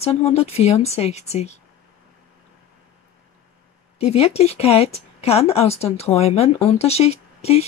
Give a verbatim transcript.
achtzehnhundertvierundsechzig. Die Wirklichkeit kann aus den Träumen unterschiedlich